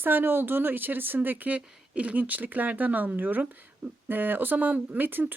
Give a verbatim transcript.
efsane olduğunu içerisindeki ilginçliklerden anlıyorum. E, o zaman metin